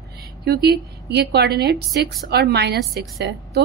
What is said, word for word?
क्योंकि ये coordinate six और माइनस सिक्स है, तो